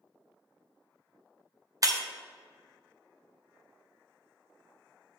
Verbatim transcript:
(no speech)